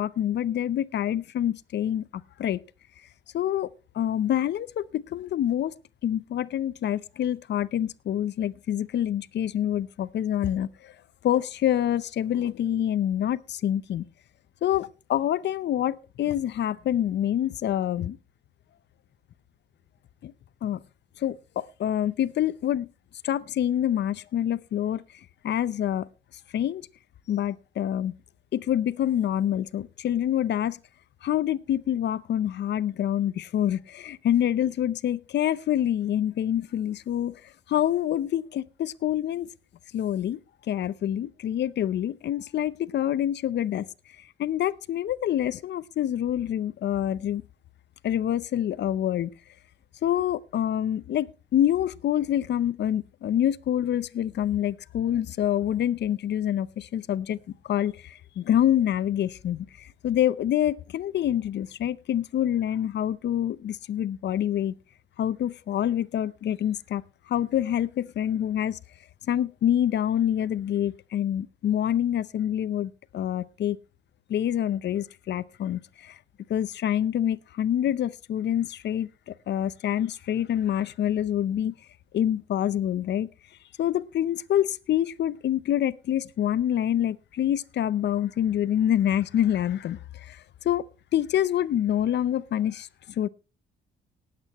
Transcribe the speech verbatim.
talking, but they'd be tired from staying upright. So, uh, balance would become the most important life skill taught in schools. Like physical education would focus on uh, posture, stability, and not sinking. So, over time, what is happened means. Um, uh, so uh, uh, people would stop seeing the marshmallow floor as uh, strange, but um it would become normal. So children would ask, "How did people walk on hard ground before?" And adults would say, "Carefully and painfully." So how would we get to school means slowly, carefully, creatively, and slightly covered in sugar dust. And that's maybe the lesson of this rule re- uh, re- reversal uh, world. So um, like new schools will come uh, uh, new school rules will come. Like schools uh, wouldn't introduce an official subject called ground navigation. So they they can be introduced, right? Kids will learn how to distribute body weight, how to fall without getting stuck, how to help a friend who has sunk knee down near the gate. And morning assembly would uh, take place on raised platforms, because trying to make hundreds of students straight uh, stand straight on marshmallows would be impossible, right? So the principal's speech would include at least one line like, "Please stop bouncing during the national anthem." So teachers would no longer punish students